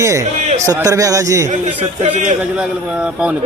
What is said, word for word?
सत्तर बॅगाची सत्तरची बॅगाची लागेल पाहुणे